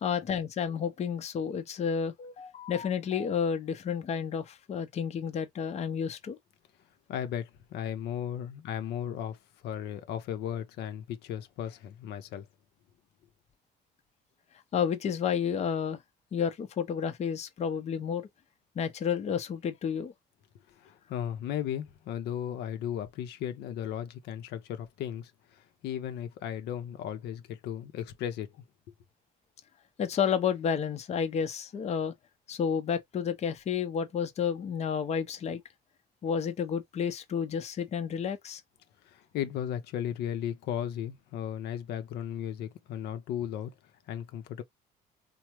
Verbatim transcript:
Uh, thanks. I'm hoping so. It's uh, definitely a different kind of uh, thinking that uh, I'm used to. I bet I more I'm more of a, of a words and pictures person myself. Uh, which is why uh, your photography is probably more natural uh, suited to you. Uh, maybe, uh, though I do appreciate the logic and structure of things, even if I don't always get to express it. It's all about balance, I guess. Uh, so back to the cafe. What was the uh, vibes like? Was it a good place to just sit and relax? It was actually really cozy, uh, nice background music, uh, not too loud, and comfortable.